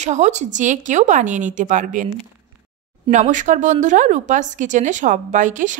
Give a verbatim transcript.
সহজ যে কেউ বানিয়ে নিতে পারবেন। নমস্কার বন্ধুরা, রূপাস কিচেনে সবাইকে